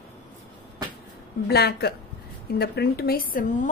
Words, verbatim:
black இந்த பிரிண்ட்டுமே செம்ம